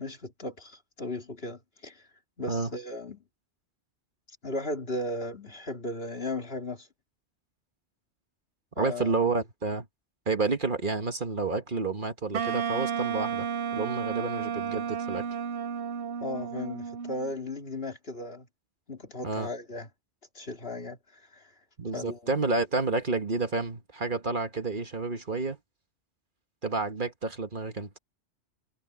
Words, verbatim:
مش في الطبخ طبيخ وكده. بس اه. آه، الواحد آه، بيحب يعمل حاجة بنفسه. عارف اللي هو انت هيبقى ليك الو... يعني مثلا لو اكل الامهات ولا كده فهو اسطمبة واحدة. الام غالبا مش بتجدد في الاكل. اه فاهمني، فانت ليك دماغ كده، ممكن تحط اه حاجة، تشيل حاجة. بالظبط، فال... تعمل تعمل اكلة جديدة، فاهم؟ حاجة طالعة كده ايه شبابي شوية، تبقى عاجباك داخلة دماغك انت.